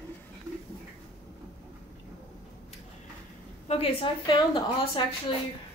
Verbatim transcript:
Okay, so I found the Oss actually